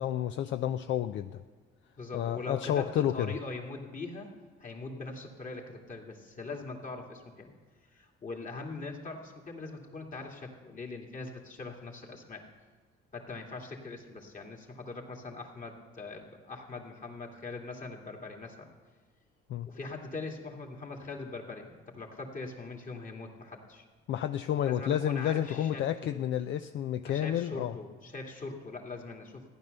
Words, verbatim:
المسلسل ده مشوق جدا. بالظبط، ولو اتشوقت كتبت له كده. طريقه يموت بيها هيموت بنفس الطريقه اللي كتبتها، بس لازم تعرف اسمه كامل. والاهم من ان انت تعرف اسمه كامل لازم تكون انت عارف شكله. ليه؟ لان في ناس بتتشابه في نفس الاسماء، فانت ما ينفعش تكتب اسم بس. يعني اسم حضرتك مثلا احمد احمد محمد خالد مثلا البربري مثلا، مم. وفي حد تاني اسمه احمد محمد خالد البربري. طب لو كتبت اسمه مين فيهم هيموت؟ محدش. ما حدش فيهم هيموت. لازم لازم لازم تكون متأكد من الاسم شايف كامل. اه صورته شايف صورته لا لازم نشوف